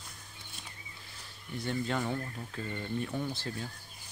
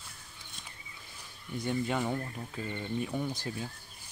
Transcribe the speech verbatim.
Ils aiment bien l'ombre, donc euh, mi-ombre c'est bien.